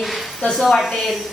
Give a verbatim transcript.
कसं वाटेल